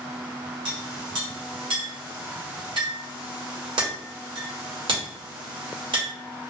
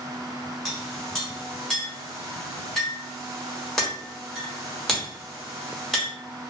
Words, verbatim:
(no speech)